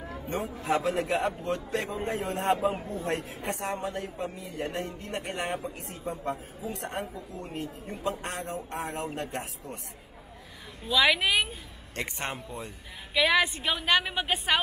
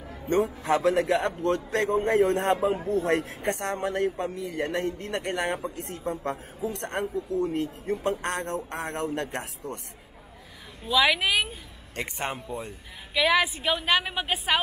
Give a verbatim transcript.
no? Habang nag-a-abroad, pero ngayon habang buhay, kasama na yung pamilya na hindi na kailangan pag-isipan pa kung saan kukunin yung pang-araw-araw na gastos. Warning! Example. Kaya sigaw namin mag-asawa